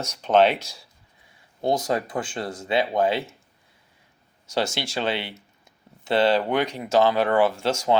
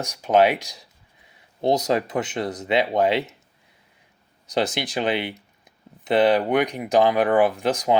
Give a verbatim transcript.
This plate also pushes that way, so essentially the working diameter of this one